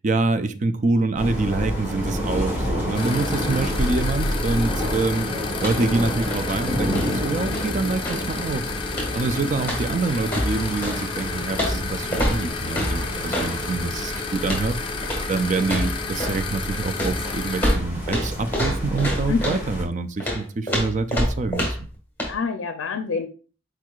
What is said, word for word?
Ja, ich bin cool und alle, die liken, sind es auch. Und dann benutzt das zum Beispiel jemand und, ähm, Leute gehen natürlich darauf ein und denken sich so: „Ja, okay, dann like das doch auch.“ Und es wird dann auch die anderen Leute geben, die sich denken: „Ja, was ist das für ein Typ?“ Also, wenn das sich gut anhört, dann werden die das direkt natürlich auch auf irgendwelchen Apps abrufen und darauf Mhm. weiterhören und sich natürlich von der Seite überzeugen lassen. Ah, ja, Wahnsinn.